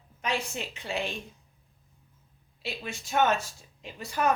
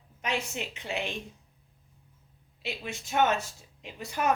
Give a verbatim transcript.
basically it was charged, it was half